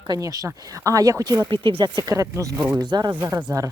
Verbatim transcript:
Звісно. А, я хотіла піти взяти секретну зброю. Зараз, зараз, зараз.